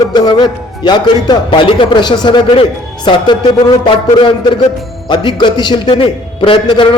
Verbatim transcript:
उपलब्ध व्हाव्यात याकरिता पालिका प्रशासनाकडे सातत्यपूर्ण पाठपुराव्याअंतर्गत अधिक गतिशीलतेने प्रयत्न करणार